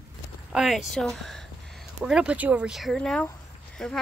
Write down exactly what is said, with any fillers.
All right, so we're gonna put you over here now.